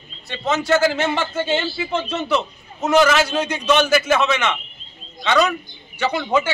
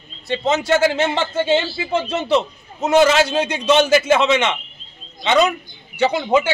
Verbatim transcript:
সে পঞ্চায়েতের মেম্বার থেকে এমপি পর্যন্ত কোনো রাজনৈতিক দল দেখলে হবে না, কারণ যখন ভোটে